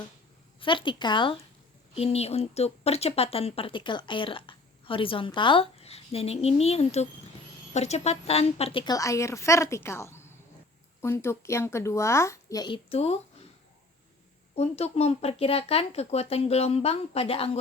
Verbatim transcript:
vertikal, ini untuk percepatan partikel air horizontal, dan yang ini untuk percepatan partikel air vertikal. Untuk yang kedua, yaitu untuk memperkirakan kekuatan gelombang pada anggota